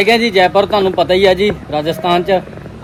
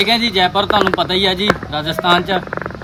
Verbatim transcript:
ठीक है जी। जयपुर ਤੁਹਾਨੂੰ ਪਤਾ ਹੀ ਆ ਜੀ, ਰਾਜਸਥਾਨ 'ਚ